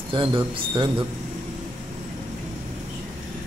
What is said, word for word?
Stand up, stand up.